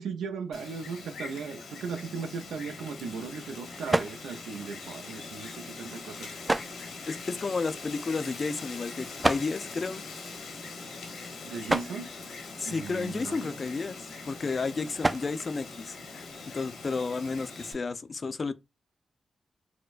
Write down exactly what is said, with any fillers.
sí llevan varios, ¿no? Que hasta había, creo que en las últimas ya hasta había como tiburones de dos cabezas y de cuatro, y de cosas. Es, es como las películas de Jason, igual que hay diez, creo. ¿De Jason? Sí, creo, en Jason creo que hay diez, porque hay Jason, Jason X. Entonces, pero a menos que sea, so- solo